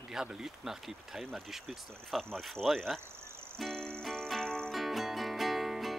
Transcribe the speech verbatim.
Und ich habe ein Lied gemacht, liebe Teilnehmer, die spielst du einfach mal vor, ja?